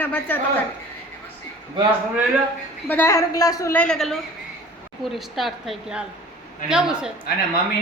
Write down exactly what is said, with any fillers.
बच्चा तो બધા હર ગ્લાસ લઈ લે ગલું પૂરી સ્ટાર્ટ થઈ ગઈ હાલ કેવું છે અને મમ્મી